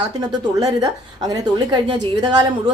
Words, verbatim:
ത്തിനൊത്ത് തുള്ളരുത്. അങ്ങനെ തുള്ളിക്കഴിഞ്ഞാൽ ജീവിതകാലം മുഴുവൻ